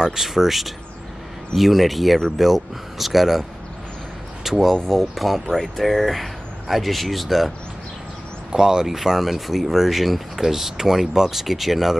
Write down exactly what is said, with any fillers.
Mark's first unit he ever built. It's got a twelve volt pump right there. I just used the Quality Farm and Fleet version because twenty bucks gets you another